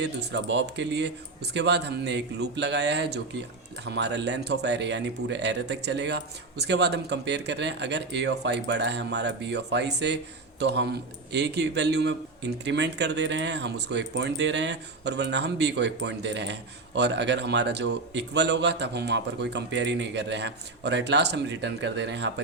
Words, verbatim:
दूसरा बॉब के लिए। उसके बाद हमने एक लूप लगाया है जो कि हमारा लेंथ ऑफ एरे यानी पूरे एरे तक चलेगा। उसके बाद हम कंपेयर कर रहे हैं, अगर ए ऑफ आई बड़ा है हमारा बी ऑफ आई से तो हम ए की वैल्यू में इंक्रीमेंट कर दे रहे हैं, हम उसको एक पॉइंट दे रहे हैं, और वरना हम बी को एक पॉइंट दे रहे हैं। और अगर हमारा जो इक्वल होगा तब हम वहाँ पर कोई कंपेयर ही नहीं कर रहे हैं। और एट लास्ट हम रिटर्न कर दे रहे हैं यहाँ पर